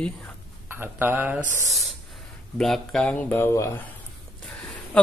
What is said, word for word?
atas, belakang, bawah.